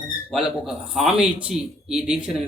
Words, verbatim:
వాళ్ళకు ఒక హామీ ఇచ్చి ఈ దీక్షను